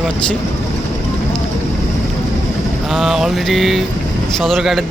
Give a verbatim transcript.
পাচ্ছি অলরেডি সদরঘাটের